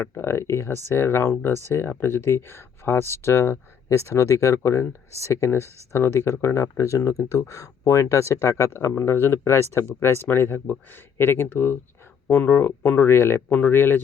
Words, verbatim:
এ আছে রাউন্ড আছে। আপনি যদি ফার্স্ট স্থান অধিকার করেন, সেকেন্ড স্থান অধিকার করেন, আপনার জন্য কিন্তু পয়েন্ট আছে, টাকা আপনার জন্য প্রাইস থাকবো, প্রাইস মানি থাকবো। এটা কিন্তু পনেরো পনেরো রিয়ালে পনেরো রিয়ালে